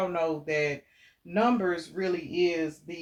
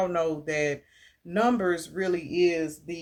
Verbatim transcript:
know that numbers really is the